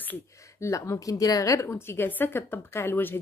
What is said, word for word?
تغسلي، لا ممكن ديريها غير وانت جالسه كتطبقي على الوجه